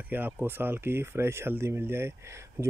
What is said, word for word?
कि आपको साल की फ्रेश हल्दी मिल जाए। जो